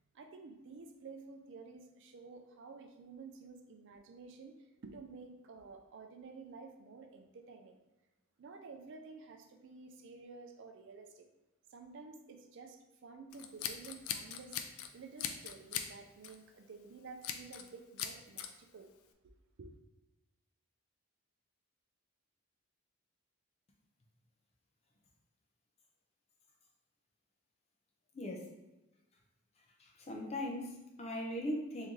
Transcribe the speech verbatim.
I think these playful theories show how humans use imagination to make uh, ordinary life more entertaining. Not everything has to be serious or realistic. Sometimes it's just fun to believe in harmless little stories that make daily life feel a bit more magical. Yes, sometimes I really think